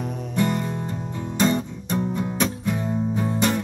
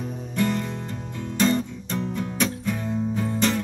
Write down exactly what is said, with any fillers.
(no speech)